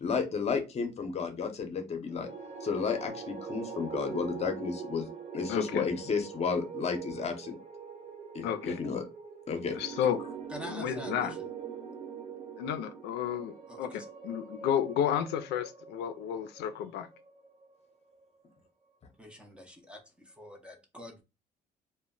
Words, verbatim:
light, the light came from God. God said, let there be light. So the light actually comes from God, while the darkness was, it's just okay. what exists while light is absent. If, okay. If you know that. Okay. So, Can I with that, that no, no, uh, okay, go go answer first, we'll, we'll circle back. The question that she asked before, that God